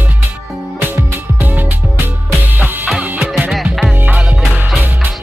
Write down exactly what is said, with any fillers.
(no speech)